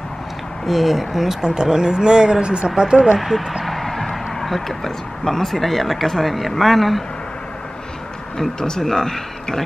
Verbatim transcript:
y unos pantalones negros y zapatos bajitos, porque pues vamos a ir allá a la casa de mi hermana. Entonces no, para